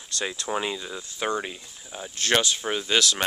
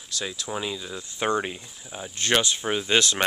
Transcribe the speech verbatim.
say twenty to thirty uh, just for this